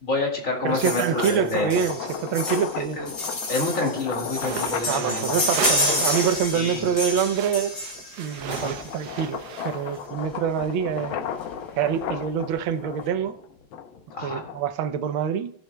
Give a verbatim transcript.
Voy a checar cómo se tranquilo, está bien, si está tranquilo, está bien. Es muy tranquilo, muy tranquilo. Ah, pues está perfecto. A mí, por ejemplo, el metro de Londres me parece tranquilo, pero el metro de Madrid es, es el, el otro ejemplo que tengo. Estoy bastante por Madrid